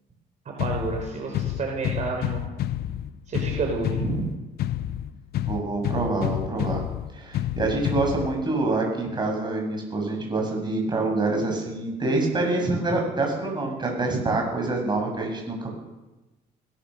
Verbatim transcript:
Rapadura, se você experimentar, irmão, você fica doido. Vou, vou provar, vou provar. E a gente gosta muito, aqui em casa, eu e minha esposa, a gente gosta de ir para lugares assim, ter experiências gra- gastronômicas, testar coisas novas que a gente nunca